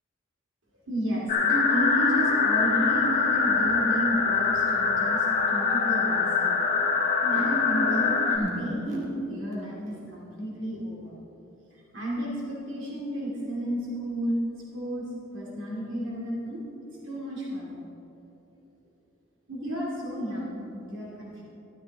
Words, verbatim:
Yes, and teenagers already feel like they are being watched just twenty-four by seven. When a couple they think their life is completely over, and the expectation to excel in school, sports, personality development, it's too much for them. They are so young, they are confused.